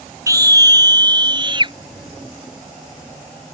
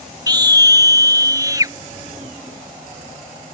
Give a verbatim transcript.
(no speech)